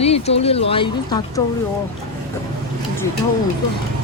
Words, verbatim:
이 쪼리来다 쪼리요. 几头五个。